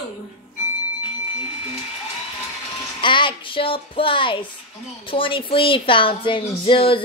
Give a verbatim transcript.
Actual price, twenty-three thousand.